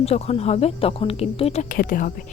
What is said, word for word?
যখন হবে তখন কিন্তু এটা খেতে হবে।